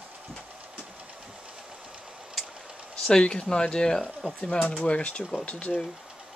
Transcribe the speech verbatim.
So you get an idea of the amount of work I've still got to do.